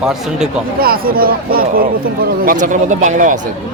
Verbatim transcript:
পার্সেন্টে কম। বাচ্চাটার মধ্যে বাংলাও আছে।